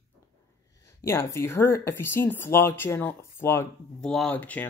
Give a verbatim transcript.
Yeah, if you heard, if you've seen vlog channel, vlog, vlog channel.